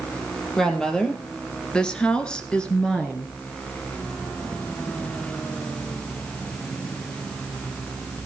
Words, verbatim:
Grandmother, this house is mine.